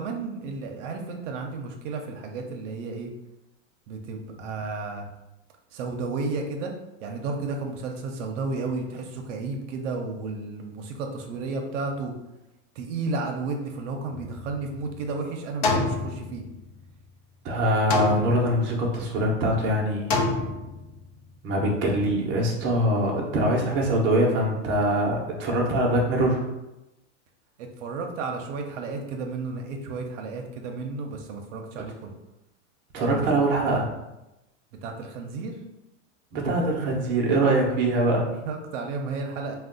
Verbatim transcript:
كمان اللي عارف انت، انا عندي مشكلة في الحاجات اللي هي ايه، بتبقى سوداوية كده. يعني دارك ده كان مسلسل سوداوي قوي، تحسه كئيب كده، والموسيقى التصويرية بتاعته تقيلة على الودن، فاللي هو كان بيدخلني في مود كده وحش، انا مش عارف اخش فيه. آه دولت الموسيقى التصويرية بتاعته يعني ما بتجلي يا اسطى. انت لو عايز حاجة سوداوية فانت اتفرجت على بلاك ميرور. اتفرجت على شوية حلقات كده منه، نقيت شوية حلقات كده منه، بس ما اتفرجتش عليه كله. اتفرجت على أول حلقة بتاعت الخنزير. بتاعة الخنزير، ايه رأيك فيها بقى؟ اتفرجت عليها، ما هي الحلقة